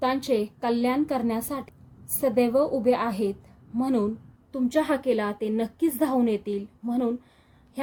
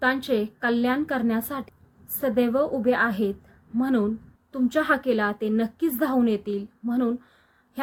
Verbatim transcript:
भक्तांचे कल्याण करण्यासाठी सदैव उभे आहेत, म्हणून तुमच्या हाकेला ते नक्कीच धावून येतील. म्हणून